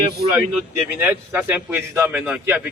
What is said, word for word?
Pour une autre devinette, ça c'est un président maintenant qui a vécu